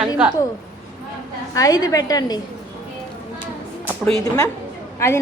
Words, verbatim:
ఐదు పెట్టండి. అప్పుడు ఇది మ్యామ్